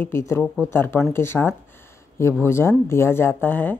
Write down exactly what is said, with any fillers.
पितरों को तर्पण के साथ ये भोजन दिया जाता है।